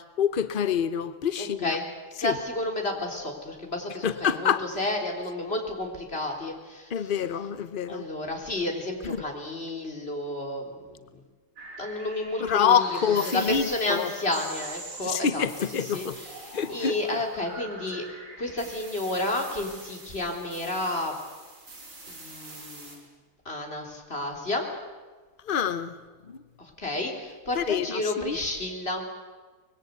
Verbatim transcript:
Uh, che carino, Priscilla. Ok, Sì, classico nome da bassotto, perché i bassotti sono quelli molto seri, hanno nomi molto complicati. è vero, è vero. Allora, sì, ad esempio Camillo, hanno nomi molto lunghi Rocco, comunque, da persone Filippo. anziane, ecco, Sì, è esatto, sì, sì. vero. E, eh, ok, quindi questa signora che si chiamerà mm, Anastasia, Ah, ok, porta in carino, giro sì. Priscilla.